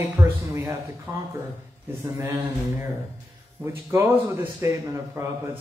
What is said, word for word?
The only person we have to conquer is the man in the mirror, which goes with the statement of Prabhupada